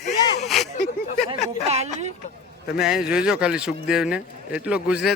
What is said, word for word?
તમે અહીં જોઈજો ખાલી સુખદેવ ને એટલો ગુજરાત